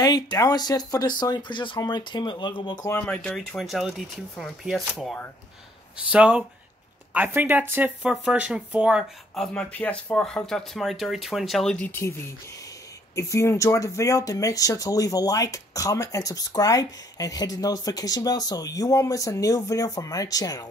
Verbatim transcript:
Hey, that was it for the Sony Pictures Home Entertainment logo record on my thirty-two inch L E D T V from my P S four. So, I think that's it for version four of my P S four hooked up to my thirty-two inch L E D T V. If you enjoyed the video, then make sure to leave a like, comment, and subscribe, and hit the notification bell so you won't miss a new video from my channel.